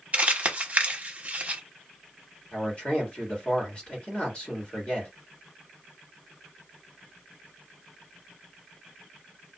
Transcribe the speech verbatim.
Our tramp through the forest I cannot soon forget.